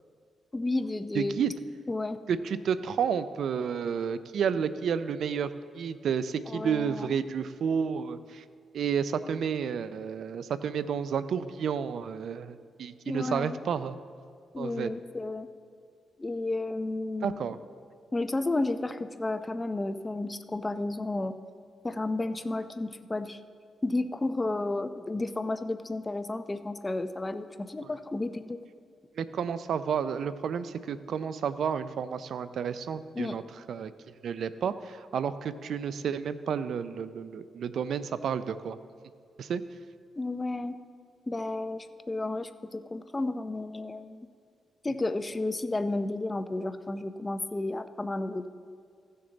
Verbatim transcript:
Oui, de de guide, de ouais. que tu te trompes, heu, qui a le qui a le meilleur guide, c'est qui le Ouais. vrai du faux, et ça te met, heu, ça te met dans un tourbillon, heu, qui qui ne Ouais. s'arrête pas, en fait. Oui, c'est vrai. Et, euh, D'accord. mais de toute façon, moi, j'espère que tu vas quand même euh, faire une petite comparaison, euh, faire un benchmarking, tu vois, des, des cours, euh, des formations les plus intéressantes et je pense que ça va aller. Tu vas finir par trouver tes trucs. Mais comment savoir? Le problème, c'est que comment savoir une formation intéressante d'une Mm. autre euh, qui ne l'est pas, alors que tu ne sais même pas le, le, le, le le domaine, ça parle de quoi? Tu sais? Ouais, ben, je peux, en vrai, je peux te comprendre, mais euh, tu sais que je suis aussi dans le même délire un peu, genre quand je commençais à apprendre un nouveau